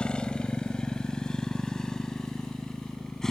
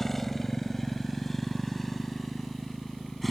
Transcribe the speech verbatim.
(no speech)